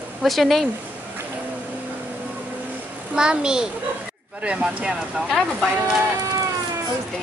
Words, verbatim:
What's your name? Mommy. Better in Montana though. Can I have a bite of that?